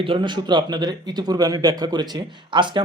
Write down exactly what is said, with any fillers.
এই ধরনের সূত্র আপনাদের ইতিপূর্বে আমি ব্যাখ্যা করেছি। আজকে